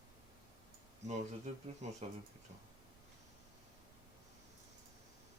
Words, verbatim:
Non, je t'ai plus, moi ça veut plus tard.